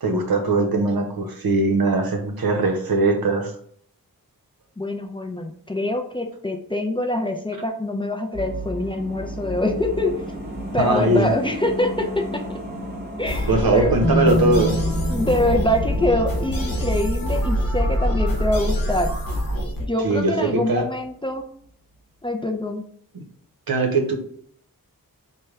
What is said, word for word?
¿Te gusta todo el tema de la cocina? ¿Haces muchas recetas? Bueno, Holman, creo que te tengo las recetas, no me vas a creer, fue mi almuerzo de hoy. Perdón, Ay, por favor, cuéntamelo todo. de verdad que quedó increíble y sé que también te va a gustar. Yo Sí, creo que yo en sé que algún cada, momento, ay, perdón, cada que tú